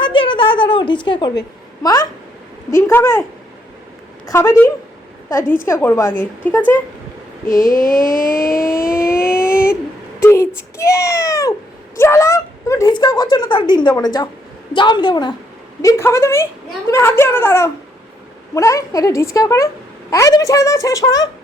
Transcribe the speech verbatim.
দাঁড়া দাঁড়া দাঁড়াও ঢিচকা করবে মা ডিম খাবে খাবে ডিম তা ঢিচকা করবো আগে ঠিক আছে এ ঢিচকে কি হলো তুমি ঢিচকা করছো না তার ডিম দেবো না যাও যাও আমি দেবো না ডিম খাবে তুমি তুমি হাত দিও না দাঁড়াও মনে হয় এটা ঢিচকা করে এই তুমি ছেড়ে দাও ছেড়ে সরো